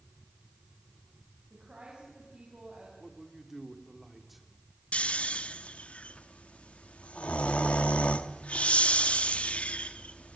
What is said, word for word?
The cries of the people as what will you do with the light?